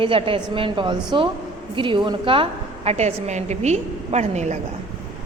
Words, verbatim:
His attachment also ग्रू, उनका attachment भी बढ़ने लगा।